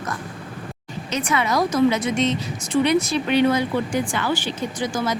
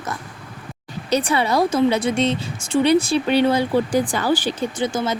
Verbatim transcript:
টাকা। এছাড়াও তোমরা যদি স্টুডেন্টশিপ রিনিউয়াল করতে চাও সেক্ষেত্রে তোমাদের